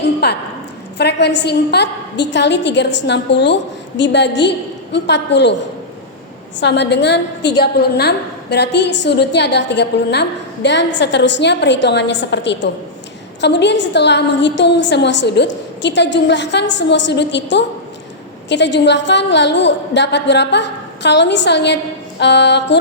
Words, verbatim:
empat. Frekuensi empat dikali tiga ratus enam puluh dibagi empat puluh sama dengan tiga puluh enam, berarti sudutnya adalah tiga puluh enam dan seterusnya perhitungannya seperti itu. Kemudian setelah menghitung semua sudut, kita jumlahkan semua sudut itu, kita jumlahkan lalu dapat berapa? Kalau misalnya uh, kurang